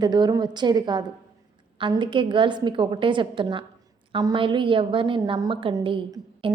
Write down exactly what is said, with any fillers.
ఇంత దూరం వచ్చేది కాదు. అందుకే గర్ల్స్ మీకు ఒకటే చెప్తున్నా, అమ్మాయిలు ఎవరిని నమ్మకండి.